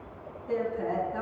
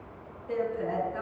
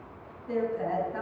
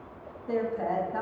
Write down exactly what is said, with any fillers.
their pet.